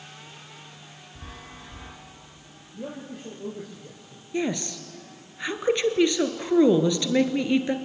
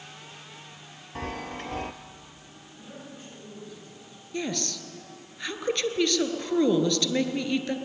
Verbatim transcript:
Yes. How could you be so cruel as to make me eat the